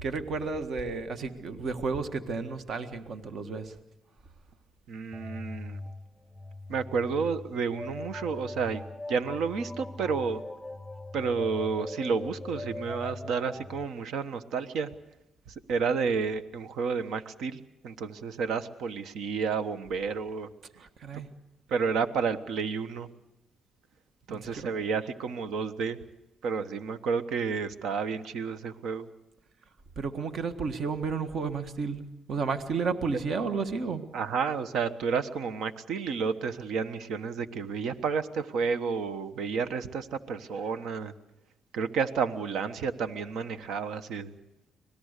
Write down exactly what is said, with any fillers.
¿Qué recuerdas de, así, de juegos que te den nostalgia en cuanto los ves? Mm, me acuerdo de uno mucho, o sea, ya no lo he visto, pero, pero si lo busco, sí me va a dar así como mucha nostalgia. S- Era de un juego de Max Steel, entonces eras policía, bombero, Ah, caray. pero era para el Play uno, ¿En entonces se serio? veía así como dos D, pero sí me acuerdo que estaba bien chido ese juego. Pero ¿cómo que eras policía y bombero en un juego de Max Steel? O sea, ¿Max Steel era policía o algo así? ¿O? Ajá, o sea, tú eras como Max Steel y luego te salían misiones de que ve y apaga este fuego, ve y arresta a esta persona. Creo que hasta ambulancia también manejabas y...